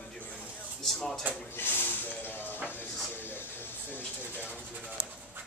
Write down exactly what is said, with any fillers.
doing the small technical things that uh, are necessary that could finish takedowns. And, uh,